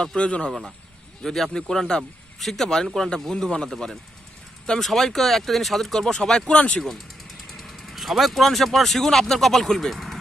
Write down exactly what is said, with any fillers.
প্রয়োজন হবে না যদি আপনি কোরআনটা শিখতে পারেন, কোরআনটা বন্ধু বানাতে পারেন। তো আমি সবাইকে একটা জিনিস সাজেস্ট করবো, সবাই কোরআন শিখুন, সবাই কোরআন পড়া শিখুন, আপনার কপাল খুলবে।